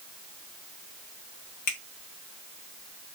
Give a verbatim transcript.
(no speech)